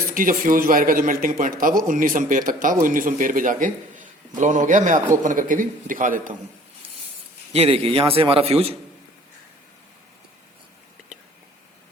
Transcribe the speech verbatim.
इसकी जो fuse wire का जो मेल्टिंग पॉइंट था वो उन्नीस एम्पेयर तक था, वो उन्नीस एम्पेयर पे जाके ब्लोन हो गया। मैं आपको ओपन करके भी दिखा देता हूं। ये देखिए यहां से हमारा फ्यूज